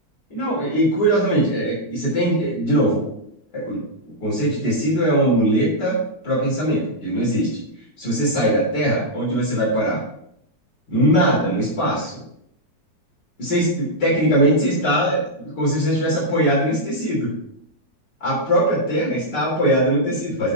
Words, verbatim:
Não, e curiosamente, é, e você tem, de novo, é, o, o conceito de tecido é uma muleta para o pensamento, que não existe. Se você sair da Terra, onde você vai parar? No nada, no espaço. Você, tecnicamente, você está como se você estivesse apoiado nesse tecido. A própria Terra está apoiada no tecido, fazendo